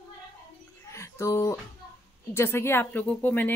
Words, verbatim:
तो जैसा कि आप लोगों को मैंने